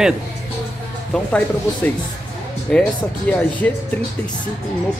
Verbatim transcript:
Então tá aí para vocês. Essa aqui é a G trinta e cinco no